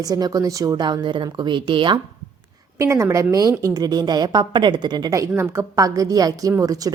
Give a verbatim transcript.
വെളിച്ചെണ്ണയൊക്കെ ഒന്ന് ചൂടാവുന്നവരെ നമുക്ക് വെയിറ്റ് ചെയ്യാം. പിന്നെ നമ്മുടെ മെയിൻ ഇൻഗ്രീഡിയൻ്റ് ആയ പപ്പടം എടുത്തിട്ടുണ്ട് കേട്ടോ. ഇത് നമുക്ക് പകുതിയാക്കി മുറിച്ചെടുക്കാം.